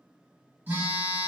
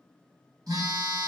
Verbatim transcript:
(no speech)